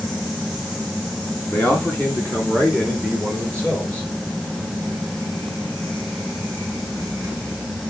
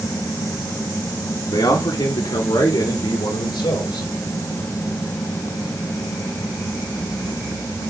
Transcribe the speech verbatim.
They offer him to come right in and be one of themselves.